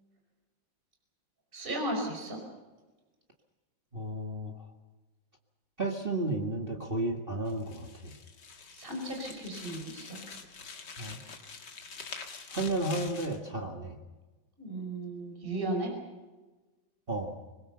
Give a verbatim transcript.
수영할 수 있어? 어, 할 수는 있는데 거의 안 하는 것 같아. 산책시킬 수는 있어? 어. 하면 하는데 잘 안 해. 음, 유연해? 어.